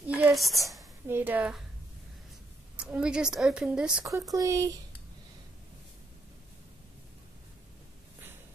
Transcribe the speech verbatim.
you just need a, let me just open this quickly.